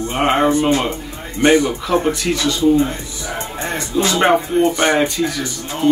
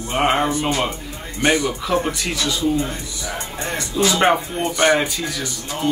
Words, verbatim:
I remember maybe a couple teachers who, it was about four or five teachers who